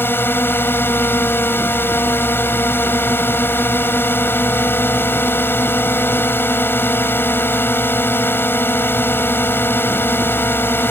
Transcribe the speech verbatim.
(no speech)